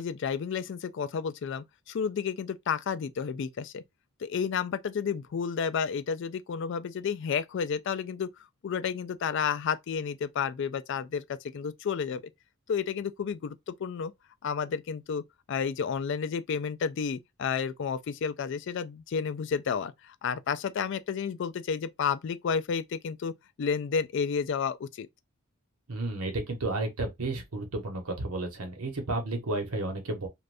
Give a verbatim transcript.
এই যে ড্রাইভিং লাইসেন্সের কথা বলছিলাম, শুরুর দিকে কিন্তু টাকা দিতে হয় বিকাশে। তো এই নাম্বারটা যদি ভুল দেয় বা এটা যদি কোনোভাবে যদি হ্যাক হয়ে যায় তাহলে কিন্তু পুরোটাই কিন্তু তারা হাতিয়ে নিতে পারবে বা তাদের কাছে কিন্তু চলে যাবে। তো এটা কিন্তু খুবই গুরুত্বপূর্ণ। আমাদের কিন্তু আ এই যে অনলাইনে যে পেমেন্টটা দিই আ এরকম অফিসিয়াল কাজে সেটা জেনে বুঝে দেওয়ার। আর তার সাথে আমি একটা জিনিস বলতে চাই যে পাবলিক ওয়াইফাই তে কিন্তু লেনদেন এড়িয়ে যাওয়া উচিত। হুম, এটা কিন্তু আরেকটা বেশ গুরুত্বপূর্ণ কথা বলেছেন। এই যে পাবলিক ওয়াইফাই অনেকে ব